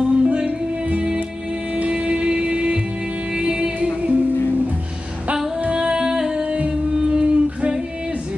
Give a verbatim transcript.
I'm crazy.